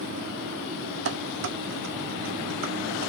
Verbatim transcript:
(no speech)